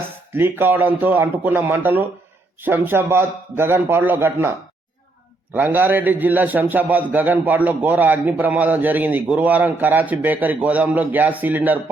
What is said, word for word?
Leak కావడంతో అంటుకున్న మంటలు. శంషాబాద్ గగన్పాడులో ఘటన. రంగారెడ్డి జిల్లా శంషాబాద్ గగన్పాడులో ఘోర అగ్ని ప్రమాదం జరిగింది. గురువారం కరాచీ బేకరీ గోదాంలో గ్యాస్ సిలిండర్